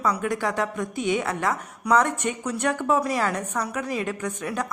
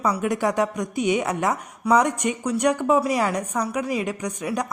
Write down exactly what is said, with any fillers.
പങ്കെടുക്കാത്ത പൃഥ്വിയെ അല്ല, മറിച്ച് കുഞ്ചാക്കോ ബോബനെയാണ് സംഘടനയുടെ പ്രസിഡന്റ്